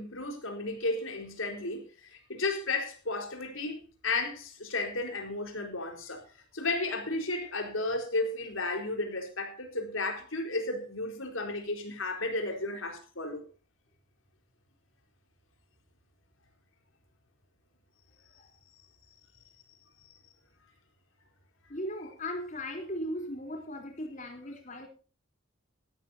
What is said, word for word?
improves communication instantly. It just spreads positivity and strengthen emotional bonds. So when we appreciate others, they feel valued and respected. So gratitude is a beautiful communication habit that everyone has to follow. You know, I'm trying to use more positive language while